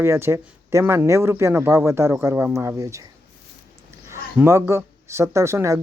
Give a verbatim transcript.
આવ્યા છે તેમાં નેવું રૂપિયાનો ભાવ વધારો કરવામાં આવ્યો છે. મગ સત્તરસો ને